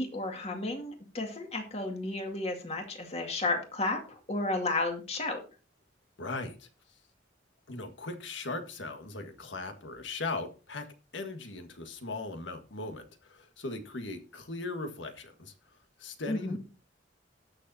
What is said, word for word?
or humming doesn't echo nearly as much as a sharp clap or a loud shout. Right. You know, quick, sharp sounds like a clap or a shout pack energy into a small amount moment. So they create clear reflections, steady Hmm.